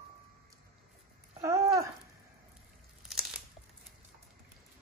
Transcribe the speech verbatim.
Ah.